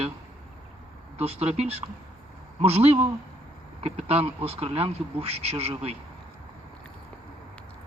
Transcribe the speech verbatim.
до Старобільського. Можливо, капітан Оскар Лянгів був ще живий.